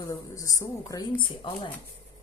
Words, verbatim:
ЗСУ, українці, але